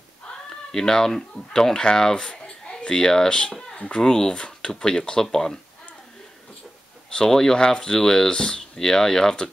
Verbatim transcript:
you now don't have the uh, groove to put your clip on. So what you'll have to do is, yeah, you'll have to